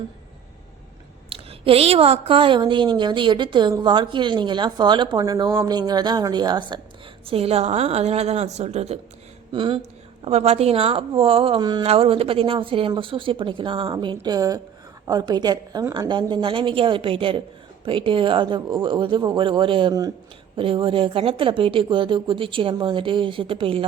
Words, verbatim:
பெரிய வாக்காக வந்து நீங்கள் வந்து எடுத்து உங்கள் வாழ்க்கையில் நீங்கள்லாம் ஃபாலோ பண்ணணும் அப்படிங்கிறது தான் என்னுடைய ஆசை. சரிங்களா? அதனால தான் நான் சொல்கிறது. அப்புறம் பார்த்தீங்கன்னா அப்போது அவர் வந்து பார்த்திங்கன்னா சரி நம்ம சூசைட் பண்ணிக்கலாம் அப்படின்ட்டு அவர் போயிட்டார். அந்த அந்த நிலைமைக்கே அவர் போயிட்டார். போயிட்டு அது ஒரு ஒரு ஒரு ஒரு ஒரு கணத்தில் போயிட்டு குதி குதித்து நம்ம வந்துட்டு செத்து போயிடலாம்